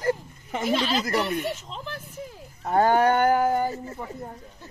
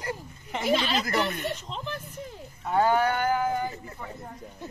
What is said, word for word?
সব আছে।